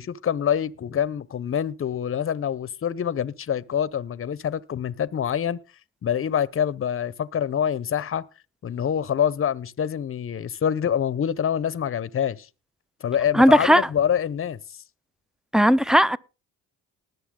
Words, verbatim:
شوف كام لايك وكام كومنت، ومثلا لو الصورة دي ما جابتش لايكات او ما جابتش عدد كومنتات معين، بلاقيه بعد كده ببقى يفكر ان هو يمسحها، وان هو خلاص بقى مش لازم ي... الصورة دي تبقى موجودة طالما الناس ما عجبتهاش، فبقى عندك متعلق حق بآراء الناس. عندك حق